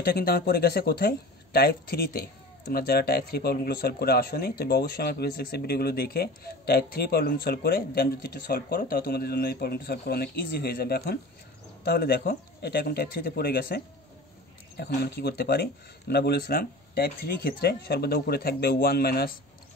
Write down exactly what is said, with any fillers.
এটা কিন্তু আমার পড়ে গেছে কোথায়, টাইপ থ্রিতে। তোমরা যারা টাইপ থ্রি প্রবলেমগুলো সলভ করে আসোনি, তবে অবশ্যই আমার প্রিভিয়াস লেকচার ভিডিওগুলো দেখে টাইপ থ্রি প্রবলেম সলভ করে দেন যদি একটু সলভ করো, তাও তোমাদের জন্য এই প্রবলেমটা সলভ করা অনেক ইজি হয়ে যাবে এখন। তাহলে দেখো এটা এখন টাইপ থ্রিতে পড়ে গেছে। এখন আমরা কী করতে পারি, আমরা বলেছিলাম টাইপ থ্রির ক্ষেত্রে সর্বদা উপরে থাকবে ওয়ান মাইনাস